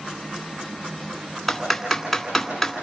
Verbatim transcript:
(no speech)